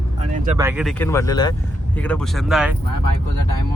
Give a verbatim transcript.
आणि यांच्या बॅगे डिकेन भरलेल्या आहे. इकडे भूषंदा आहे, माझ्या बायकोचा टाइम